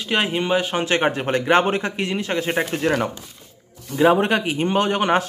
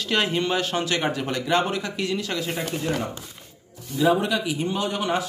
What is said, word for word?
বৃষ্টি হয় হিমবাহের সঞ্চয় কার্যের ফলে। গ্রাবরেখা কি জিনিস আগে সেটা একটু জেনে নাও। গ্রাবরেখা কি? হিমবাহ যখন আসছে